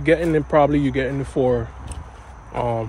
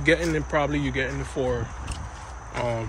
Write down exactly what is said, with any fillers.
Getting it, probably you're getting it for um